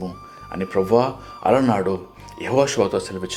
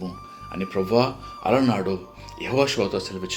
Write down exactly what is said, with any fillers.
అని ప్రభువా అలనాడు యెహోషువతో సెలవిచ్చుచున్నాడు.